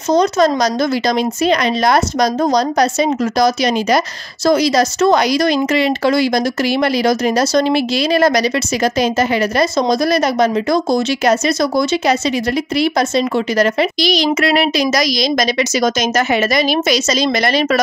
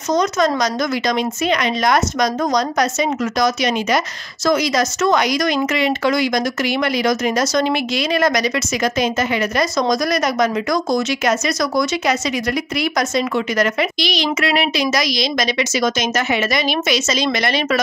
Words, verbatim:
Fourth one ಬಂದು vitamin C and last ಬಂದು one percent ಗ್ಲುಟಾಥಿಯನ್ ಇದೆ. ಸೊ ಇದಷ್ಟು ಐದು ಇಂಗ್ರೀಡಿಯೆಂಟ್ಗಳು ಈ ಒಂದು ಕ್ರೀಮಲ್ಲಿ ಇರೋದ್ರಿಂದ ಸೊ ನಿಮಗೆ ಏನೆಲ್ಲ ಬೆನಿಫಿಟ್ ಸಿಗುತ್ತೆ ಅಂತ ಹೇಳಿದ್ರೆ, ಸೊ ಮೊದಲನೇದಾಗಿ ಬಂದ್ಬಿಟ್ಟು ಕೋಜಿಕ್ ಆಸಿಡ್. ಸೊ ಕೋಜಿಕ್ ಆಸಿಡ್ ಇದರಲ್ಲಿ ತ್ರೀ ಪರ್ಸೆಂಟ್ ಕೊಟ್ಟಿದ್ದಾರೆ ಫ್ರೆಂಡ್. ಈ ಇಂಗ್ರೀಡಿಯೆಂಟ್ ಇಂದ ಏನ್ ಬೆನಿಫಿಟ್ ಸಿಗುತ್ತೆ ಅಂತ ಹೇಳಿದ್ರೆ, ನಿಮ್ ಫೇಸ್ ಅಲ್ಲಿ ಮೆಲನಿನ್